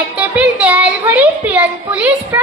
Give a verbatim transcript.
table দেয়াল ঘড়ি peon police